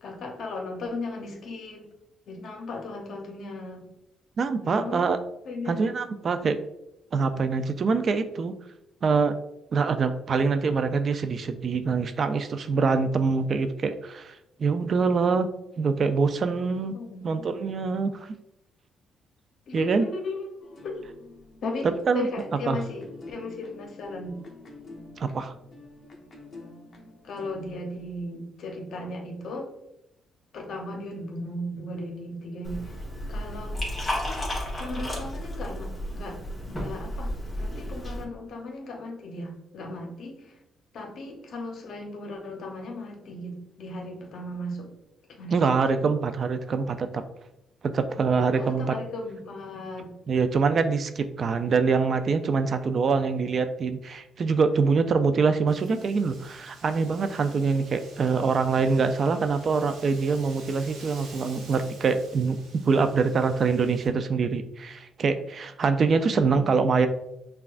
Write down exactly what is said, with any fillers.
Kakak kalau nonton jangan di-skip, jadi nampak tuh hantu-hantunya. Nampak, eee, Iya. hantunya nampak kayak ngapain aja, cuman kayak itu, eee, nah ada paling nanti mereka dia sedih-sedih, nangis-nangis, terus berantem kayak gitu, kayak ya udahlah, udah kayak bosen nontonnya. Iya kan? Tapi Tapi kan tapi Kak, dia apa? masih dia masih penasaran. Apa? Kalau dia di ceritanya itu, pertama dia dibunuh, dua dia ini, tiga ini. Kalau pemeran utamanya nggak nggak nggak apa? Nanti pemeran utamanya nggak mati dia, nggak mati. Tapi kalau selain pemeran utamanya mati gitu di hari pertama masuk, gimana Enggak, hari ceritanya? keempat hari keempat tetap tetap uh, hari Oh, tetap keempat. hari keempat. Iya, cuman kan di skip kan, dan yang matinya cuman satu doang yang diliatin. Itu juga tubuhnya termutilasi. Maksudnya kayak gini loh, aneh banget hantunya ini kayak uh, orang lain nggak salah, kenapa orang eh, dia memutilasi, itu yang aku nggak ngerti, kayak build up dari karakter Indonesia itu sendiri. Kayak hantunya itu seneng kalau mayat